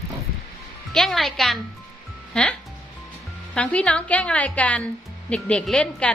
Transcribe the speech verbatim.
แกล้งอะไรกันฮะทั้งพี่น้องแกล้งอะไรกันเด็กๆเล่นกัน